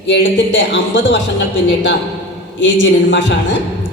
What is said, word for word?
എഴുത്തിൻ്റെ അമ്പത് വർഷങ്ങൾ പിന്നിട്ട ഈ ജിനൻ മാഷാണ്.